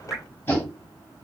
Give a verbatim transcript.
(no speech)